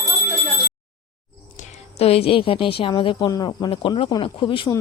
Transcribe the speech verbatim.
তো এই যে এখানে এসে আমাদের কোনো মানে কোনো রকম না খুবই সুন্দর